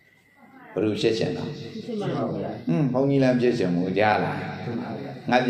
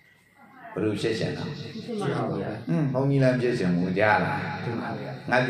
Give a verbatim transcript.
ဘယ်လိုဖြစ်ချင်တော့อืมဘုန်းကြီးလည်းဖြစ်ချင်မှုကြားလားငါ